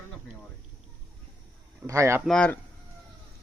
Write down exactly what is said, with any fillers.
ভাই আপনার